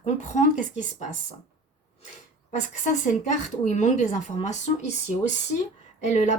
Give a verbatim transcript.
comprendre qu'est-ce qui se passe. Parce que ça, c'est une carte où il manque des informations. Ici aussi, elle, la